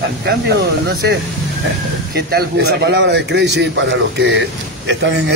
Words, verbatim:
Al cambio, no sé, ¿qué tal jugaría? Esa palabra de crazy, para los que están en